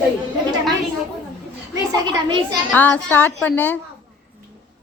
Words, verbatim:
ஆ start பண்ணு.